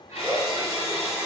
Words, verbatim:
(no speech)